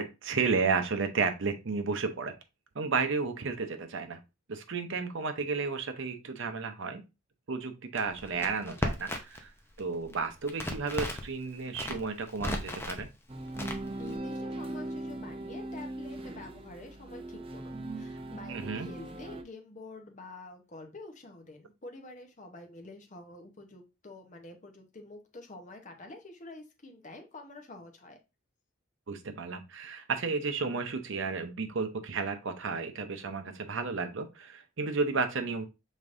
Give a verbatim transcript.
ছেলে আসলে ট্যাবলেট নিয়ে বসে পড়ে এবং বাইরে ও খেলতে যেতে চায় না। তো স্ক্রিন টাইম কমাতে গেলে ওর সাথে একটু ঝামেলা হয়। প্রযুক্তিটা আসলে এড়ানো যায় না। তো বাস্তবে কিভাবে স্ক্রিনের সময়টা কমানো যেতে পারে? নির্দিষ্ট সময় শেষে বানিয়ে ট্যাবলেট ব্যবহারের সময় ঠিক করুন। হুম, বাইরে হুম। খেলতে গেম বোর্ড বা গল্পে উৎসাহ দিন। পরিবারের সবাই মিলে স- উপযুক্ত মানে প্রযুক্তি মুক্ত সময় কাটালে শিশুরা স্ক্রিন টাইম কমানো সহজ হয়। বুঝতে পারলাম। আচ্ছা, এই যে সময়সূচি আর বিকল্প খেলার কথা, এটা বেশ আমার কাছে ভালো লাগলো। কিন্তু যদি বাচ্চা নিয়মিত